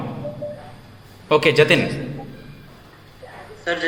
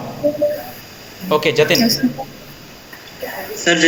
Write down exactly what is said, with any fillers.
okay Jatin sir